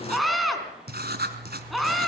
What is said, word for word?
Ah! Ah!